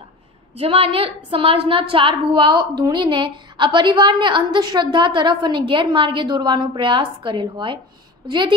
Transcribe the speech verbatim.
જેમાં અન્ય સમાજના ચાર ભુવાઓ ધૂણીને આ પરિવારને અંધશ્રદ્ધા તરફ અને ગેરમાર્ગે દોરવાનો પ્રયાસ કરેલ હોય, જેથી